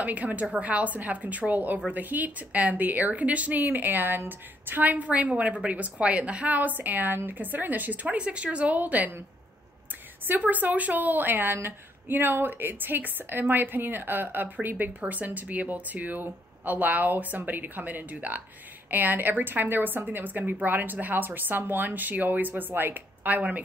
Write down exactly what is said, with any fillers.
let me come into her house and have control over the heat and the air conditioning and time frame of when everybody was quiet in the house. And considering that she's twenty-six years old and super social, and you know, it takes, in my opinion, a, a pretty big person to be able to allow somebody to come in and do that. And every time there was something that was going to be brought into the house or someone, she always was like, I want to make